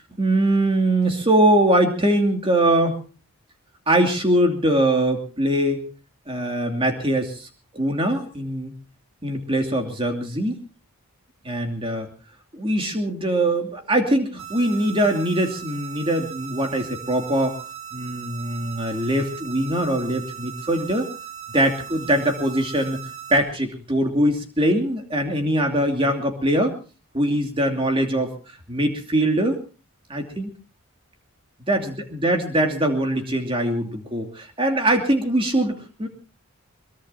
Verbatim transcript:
Mm, so I think uh, I should uh, play uh, Matthias Kuna in in place of Zugzi, and uh, we should. Uh, I think we need a need a need a what I say proper mm, left winger or left midfielder. That that the position Patrick Dorgu is playing, and any other younger player who is the knowledge of midfielder. I think that's the, that's that's the only change I would go, and I think we should.